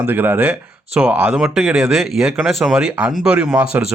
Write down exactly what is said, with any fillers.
கலந்துக்கிறாரு. So அது மட்டும் கிடையாது, ஏற்கனவே சொன்ன மாதிரி அன்பரி மாஸ்டர்ஸ்